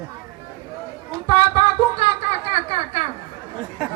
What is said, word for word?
Kung babago ka, ka, ka, ka, ka.